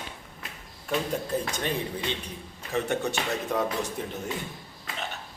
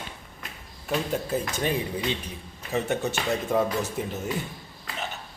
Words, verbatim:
కవితక్క ఇచ్చిన ఏడు వేలు ఇడ్లీ. కవితక్క వచ్చి పైకి తర్వాత దోస్తీ ఉంటుంది.